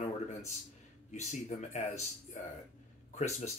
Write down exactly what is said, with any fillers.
ornaments. You see them as uh, Christmas